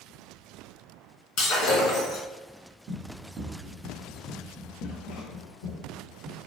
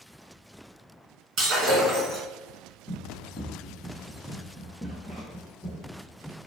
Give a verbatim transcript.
(no speech)